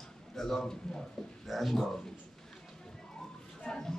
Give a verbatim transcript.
along the end of